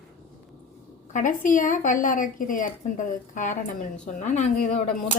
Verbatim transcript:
கடைசியாக வல்லாரைக்கீரை ஆட் பண்ணுறதுக்கு காரணம் என்னன்னு சொன்னால், நாங்கள் இதோட முத